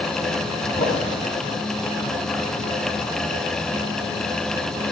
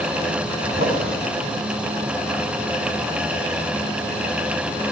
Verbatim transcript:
(no speech)